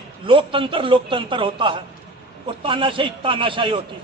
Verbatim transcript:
लोकतंत्र लोकतंत्र होता है और तानाशाही तानाशाही होती है।